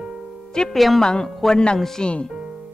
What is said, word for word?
这边门分两线，